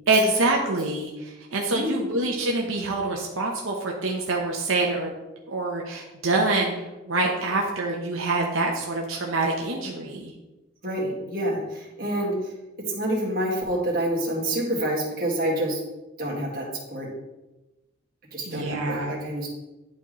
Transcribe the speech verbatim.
Exactly, and so you really shouldn't be held responsible for things that were said or or done right after you had that sort of traumatic injury. Yeah.